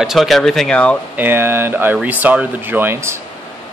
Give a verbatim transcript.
I took everything out and I resoldered the joint,